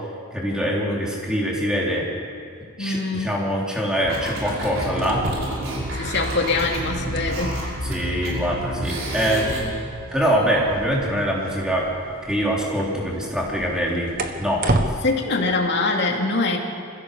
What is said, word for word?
capito? È uno che scrive, si vede, mm. diciamo c'è, una, c'è qualcosa là. Sì, sì, un po' di anima si vede. Sì, guarda, sì. Eh, però vabbè, ovviamente non è la musica che io ascolto che mi strappa i capelli, no. Sai che non era male? Noè.